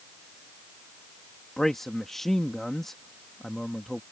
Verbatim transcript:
Brace of machine guns, I murmured hopefully.